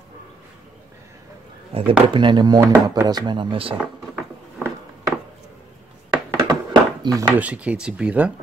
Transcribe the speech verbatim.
Ε, δεν πρέπει να είναι μόνιμα περασμένα μέσα η ήγιος ή και η τσιμπίδα.